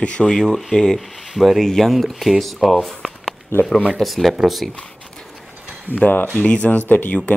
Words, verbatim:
to show you a very young case of Lepromatous leprosy. The lesions that you can